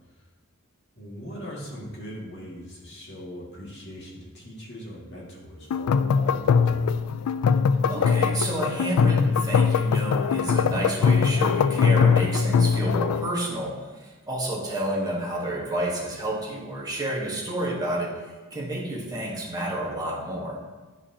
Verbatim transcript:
What are some good ways to show appreciation to teachers or mentors? Okay, so a handwritten thank you note is a nice way to show you care and makes things feel more personal. Also, telling them how their advice has helped you or sharing a story about it can make your thanks matter a lot more.